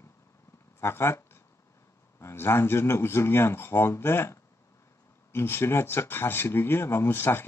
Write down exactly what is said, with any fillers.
faqat zanjirni uzilgan holda insulyatsiya qarshiligi va mustahkam